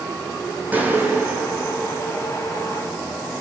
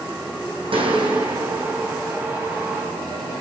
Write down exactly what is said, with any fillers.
(no speech)